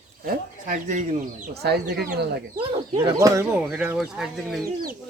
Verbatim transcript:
হ্যাঁ সাইজ দেখে কিনুন সাইজ দেখে কিনা লাগে এটা বড় হইব এটা ওই সাইজ দেখলে